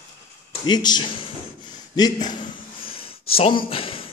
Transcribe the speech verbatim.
each, neat, some